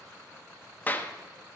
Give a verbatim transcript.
(no speech)